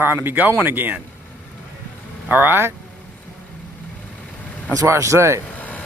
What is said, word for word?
economy going again. All right? That's what I say.